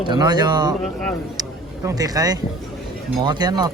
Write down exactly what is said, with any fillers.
cho nó cho trong thì cái mỏ thế nó